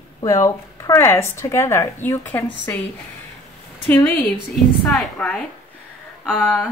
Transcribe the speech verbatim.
will press together, you can see tea leaves inside, right? Uh,